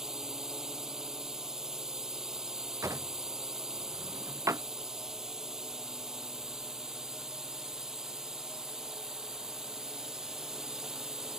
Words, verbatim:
(no speech)